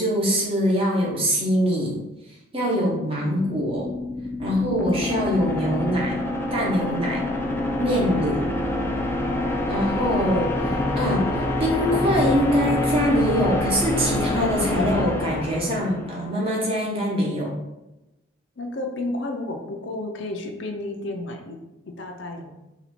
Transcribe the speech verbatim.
就是要有西米，要有芒果，然后我需要有牛奶、淡牛奶、面乳，然后啊，冰块应该家里有，可是其他的材料我感觉上呃妈妈家应该没有。那个冰块如果不够，可以去便利店买一一大袋的。